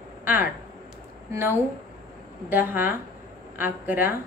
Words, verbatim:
आठ, नऊ, दहा, अकरा,